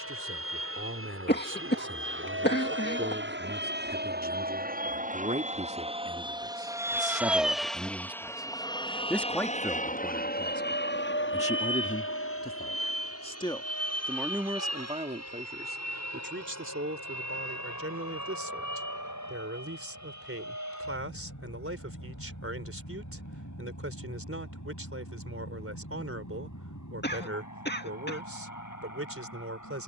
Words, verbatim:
yourself with all manner of sweet scented waters, cloves, mint, pepper, ginger, and a great piece of ambergris, and several of the Indian spices. This quite filled the porter Rapunzel, and she ordered him to follow her. Still, the more numerous and violent pleasures which reach the soul through the body are generally of this sort. They are reliefs of pain. Class and the life of each are in dispute, and the question is not which life is more or less honorable, or better or worse, but which is the more pleasant.